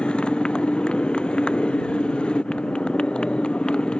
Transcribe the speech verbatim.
(no speech)